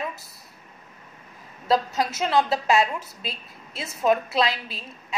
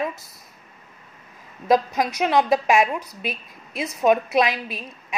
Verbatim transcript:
The function of the parrot's beak is for climbing